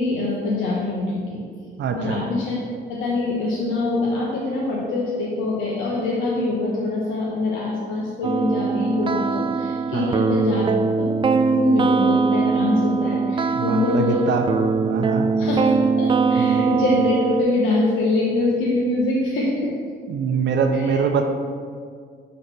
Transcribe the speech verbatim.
अ, पंजाबी हूँ क्योंकि। और अच्छा। आपने शायद पता नहीं सुना होगा, आप इतना पढ़ते हो तो देखा होगा और देखा भी होगा थोड़ा सा, अगर आसपास कोई पंजाबी होगा तो, कि हाँ पंजाबी तो खून में होता लगता है, डांस होता है। तो हम भांगड़ा लोग गिद्दा। हाँ हाँ। जनरेटर पे भी डांस कर लेंगे उसके म्यूजिक पे। मेरा मेरा तो